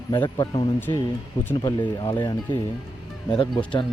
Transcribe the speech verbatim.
మెదక్ పట్టణం నుంచి కూచినపల్లి ఆలయానికి మెదక్ బస్ స్టాండ్